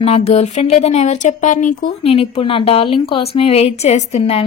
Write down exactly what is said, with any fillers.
నా girl friend లేదని ఎవరు చెప్పారు నీకు? నేను ఇప్పుడు నా డార్లింగ్ కోసమే వెయిట్ చేస్తున్నాను.